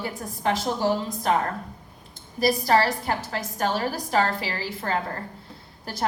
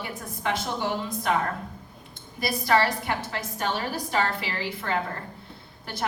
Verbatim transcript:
gets a special golden star. This star is kept by Stellar the Star Fairy forever.